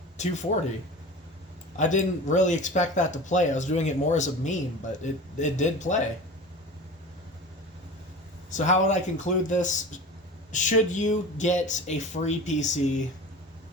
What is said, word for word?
two forty. I didn't really expect that to play. I was doing it more as a meme, but it, it did play. So how would I conclude this? Should you get a free P C